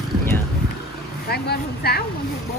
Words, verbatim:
Dạ. Đang bên phường sáu, bên phường bốn.